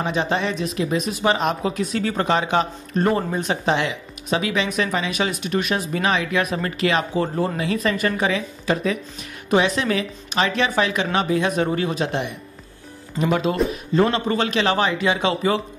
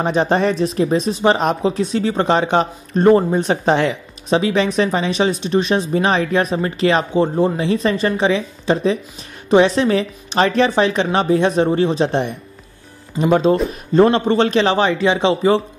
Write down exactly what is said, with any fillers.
माना जाता है जिसके बेसिस पर आपको किसी भी प्रकार का लोन मिल सकता है। सभी बैंक्स एंड फाइनेंशियल इंस्टीट्यूशंस बिना आईटीआर सबमिट किए आपको लोन नहीं सैंक्शन करें करते, तो ऐसे में आईटीआर फाइल करना बेहद ज़रूरी हो जाता है। नंबर दो, लोन अप्रूवल के अलावा आईटीआर का उपयोग